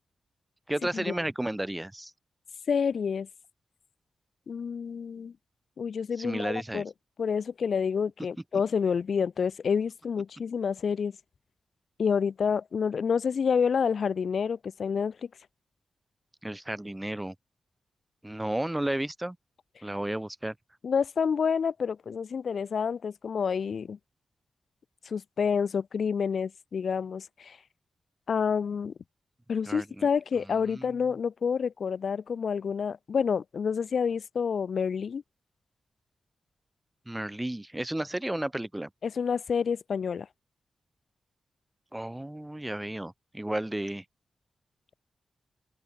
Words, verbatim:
¿Qué Sí, otra serie me bueno, recomendarías? series. Mm, uy, yo soy muy mala Similares a por, eso. por eso que le digo que todo se me olvida. Entonces, he visto muchísimas series y ahorita, no, no sé si ya vio la del jardinero que está en Netflix. El jardinero. No, no la he visto. La voy a buscar. No es tan buena, pero pues es interesante, es como ahí suspenso, crímenes, digamos. Am, pero sí, usted Garden- sabe que ahorita no, mm, no puedo recordar como alguna, bueno, no sé si ha visto Merlí, Merlí. ¿Es una serie o una película? es una serie española. Oh, ya veo. Igual de